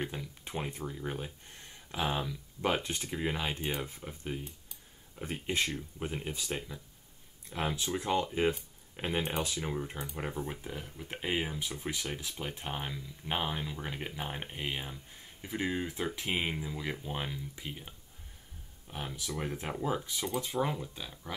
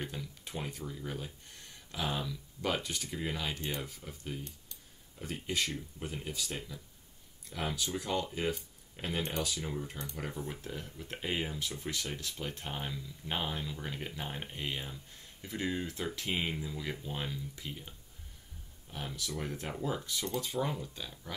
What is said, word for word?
than twenty-three, really. Um, but just to give you an idea of, of the of the issue with an if statement. Um, so we call if, and then else, you know, we return whatever with the with the A M. So if we say display time nine, we're going to get nine A M. If we do thirteen, then we'll get one P M. Um, it's the way that that works. So what's wrong with that, right?